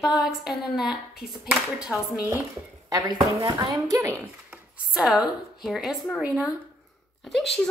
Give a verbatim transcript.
box, and then that piece of paper tells me everything that I am getting. So here is Marina. I think she's